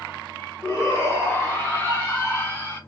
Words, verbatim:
(no speech)